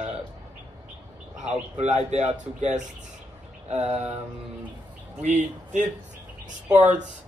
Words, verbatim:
uh, how polite they are to guests. Um, we did sport